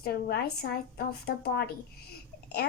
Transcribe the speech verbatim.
the right side of the body.